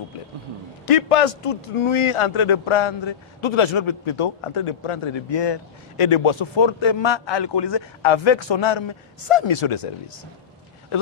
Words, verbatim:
Mm-hmm. Qui passe toute nuit en train de prendre, toute la journée plutôt, en train de prendre des bières et des boissons fortement alcoolisées avec son arme, sans mission de service.